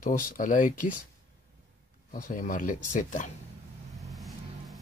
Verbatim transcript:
dos a la X, vamos a llamarle Z.